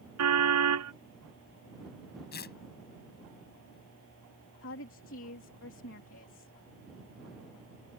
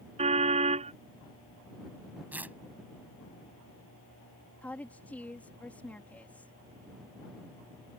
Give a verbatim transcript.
Cottage cheese or smear case?